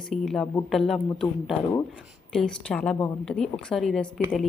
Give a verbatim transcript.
ఇలా బుట్టల్లో అమ్ముతూ ఉంటారు. టేస్ట్ చాలా బాగుంటుంది. ఒకసారి ఈ రెసిపీ తెలియ